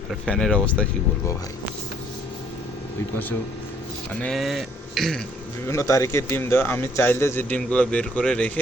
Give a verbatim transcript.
আর ফ্যানের অবস্থা কী বলবো ভাই, ওই পাশেও মানে বিভিন্ন তারিখের ডিম দেওয়া। আমি চাইলে যে ডিমগুলো বের করে রেখে